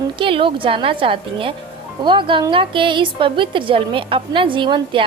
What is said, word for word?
उनके लोग जाना चाहती हैं, वह गंगा के इस पवित्र जल में अपना जीवन त्याग